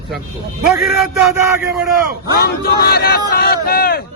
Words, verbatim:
भगीरथ दादा आगे बढ़ो, हम तुम्हारे साथ हैं।